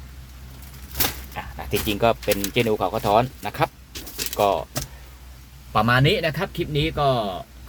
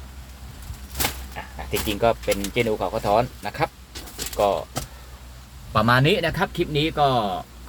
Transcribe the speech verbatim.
ที่จริงก็เป็นเจนูเขากระท้อนนะครับก็ประมาณนี้นะครับคลิปนี้ก็